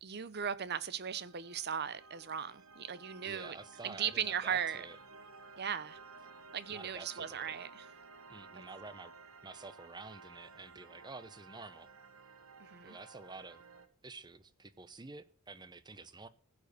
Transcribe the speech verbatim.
you grew up in that situation, but you saw it as wrong. You, like you knew, yeah, like deep in your heart, yeah, like you knew it just wasn't right. Mm-hmm. Not wrap my, myself around in it and be like, oh, this is normal. Mm-hmm. Well, that's a lot of issues. People see it and then they think it's normal.